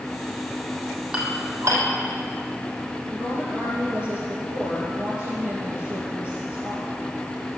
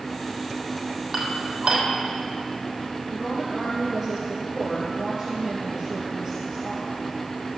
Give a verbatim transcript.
The Roman army was as before, watching him as if he sees all.